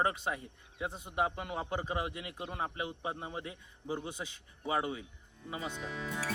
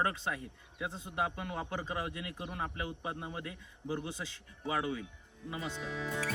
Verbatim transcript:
Products आहेत त्याचासुद्धा आपण वापर करावा जेणेकरून आपल्या उत्पादनामध्ये भरघोस वाढ होईल. नमस्कार.